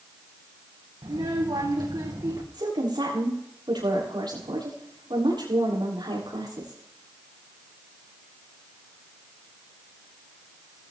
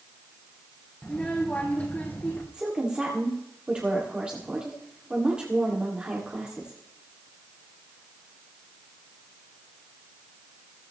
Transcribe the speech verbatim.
Silk and satin, which were of course imported, were much worn among the higher classes.